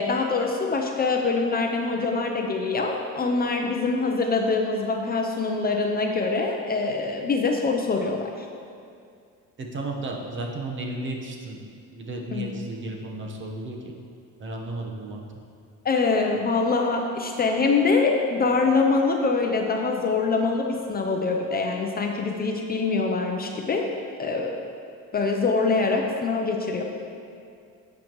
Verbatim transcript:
Daha doğrusu başka bölümlerden hocalar da geliyor. Onlar bizim hazırladığımız vaka sunumlarına göre, eee, bize soru soruyorlar. E, tamam da zaten onun elinde yetiştirdin. Bir de Hı niye hı. size gelip onlar sorguluyor ki? Ben anlamadım bu mantığı. Eee, valla, işte, hem de darlamalı, böyle, daha zorlamalı bir sınav oluyor bir de, yani, sanki bizi hiç bilmiyorlarmış gibi, eee, böyle, zorlayarak sınav geçiriyor.